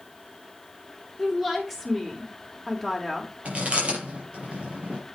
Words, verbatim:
He likes me, I got out.